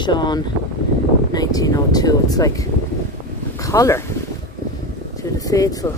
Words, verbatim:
Sean nineteen oh two. It's like a collar to the faithful.